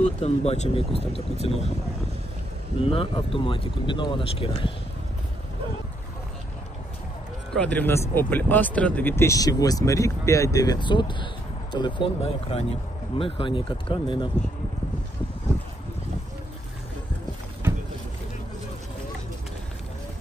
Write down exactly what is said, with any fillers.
Там бачимо якусь там таку ціну. На автоматі, комбінована шкіра. В кадрі в нас Opel Astra, дві тисячі восьмий рік, п'ять дев'ятсот, телефон на екрані. Механіка, тканина.